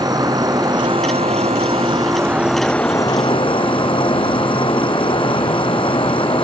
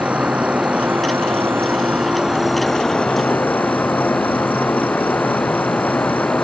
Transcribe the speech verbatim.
(no speech)